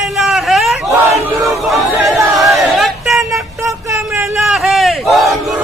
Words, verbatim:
है, कौन गुरु कौन चेला है, नट्टे नट्टों का मेला है।